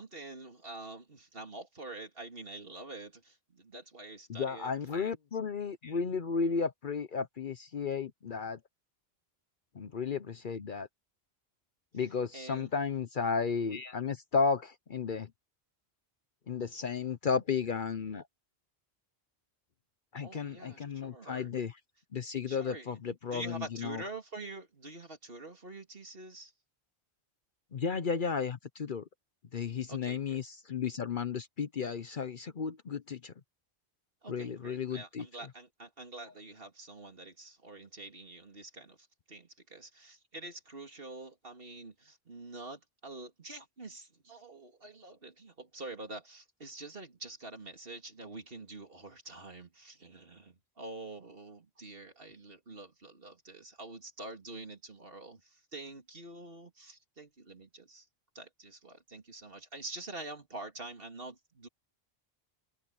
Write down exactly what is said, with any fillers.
Then um, I'm up for it. I mean, I love it. Th- That's why I Yeah, study it. I'm really, really, really, really appre- appreciate that. I really appreciate that because And sometimes I I'm stuck in the in the same topic and I oh can I yeah, cannot sure, find the the secret of, sure. of the Do you have problem. a You know. tutor for you? Do you have a tutor for your thesis? Yeah, yeah, yeah. I have a tutor. The, his Okay, name great. is Luis Armando Spitia. He's a he's a good good teacher. Okay, Really, great. really good I, I'm glad. teacher. I'm, I'm I'm glad that you have someone that is orientating you on these kind of things because it is crucial. I mean, not a l- yes. Oh, I love it. Oh, sorry about that. It's just that I just got a message that we can do overtime. Yeah. Oh dear, I lo- love love love this. I would start doing it tomorrow. Thank you, thank you. Let me just type this one. Thank you so much. It's just that I am part time. I'm not